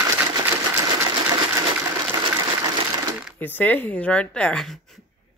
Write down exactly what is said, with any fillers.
You see, he's right there.